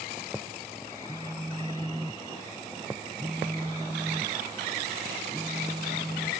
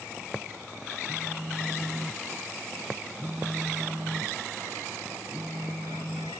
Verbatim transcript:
(no speech)